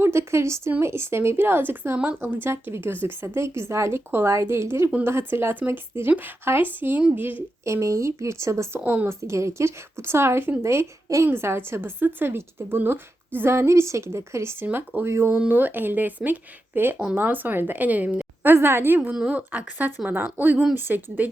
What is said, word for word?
Burada karıştırma işlemi birazcık zaman alacak gibi gözükse de güzellik kolay değildir. Bunu da hatırlatmak isterim. Her şeyin bir emeği, bir çabası olması gerekir. Bu tarifin de en güzel çabası tabii ki de bunu düzenli bir şekilde karıştırmak, o yoğunluğu elde etmek ve ondan sonra da en önemli özelliği bunu aksatmadan uygun bir şekilde